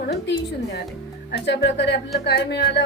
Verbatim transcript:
म्हणून तीन शून्य आले. अशा प्रकारे आपल्याला काय मिळालं,